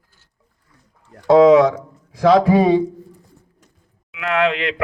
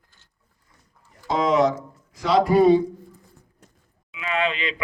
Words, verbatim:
और साथ ही ये